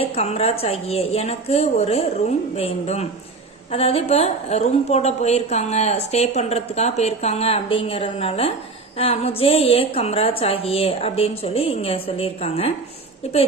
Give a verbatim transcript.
கம்ராஜ் ஆகிய எனக்கு ஒரு ரூம் வேண்டும். அதாவது இப்போ ரூம் போட போயிருக்காங்க, ஸ்டே பண்ணுறதுக்காக போயிருக்காங்க அப்படிங்கிறதுனால முஜே ஏ கம்ரா சாகியே அப்படின்னு சொல்லி இங்கே சொல்லியிருக்காங்க. இப்போ